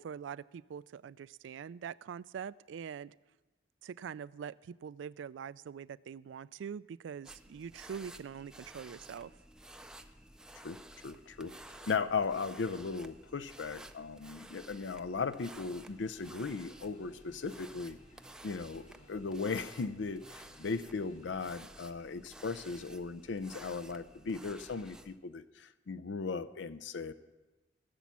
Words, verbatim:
for a lot of people to understand that concept and to kind of let people live their lives the way that they want to, because you truly can only control yourself. True, true, true. Now, I'll, I'll give a little pushback. Um, yeah, now, a lot of people disagree over specifically, you know, the way that they feel God uh, expresses or intends our life to be. There are so many people that grew up and said,